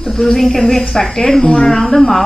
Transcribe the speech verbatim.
The bruising can be expected more mm-hmm. around the mouth.